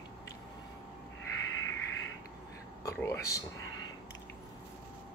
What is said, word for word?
Croissant.